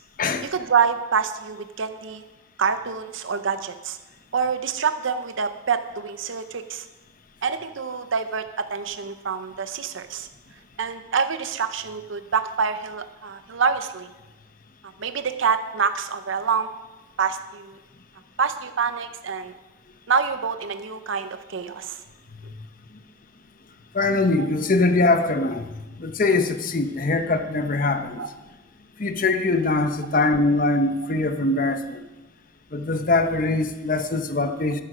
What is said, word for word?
You could drive past you with candy, cartoons, or gadgets, or distract them with a pet doing silly tricks. Anything to divert attention from the scissors. And every distraction could backfire hil- uh, hilariously. Uh, maybe the cat knocks over a lump, past you, uh, past you panics, and now you're both in a new kind of chaos. Finally, consider the aftermath. Let's say you succeed, the haircut never happens. Future you now has a timeline free of embarrassment. But does that erase lessons about patience?